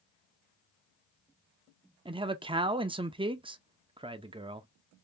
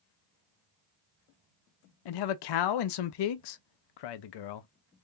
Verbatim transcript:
"And have a cow and some pigs?" cried the girl.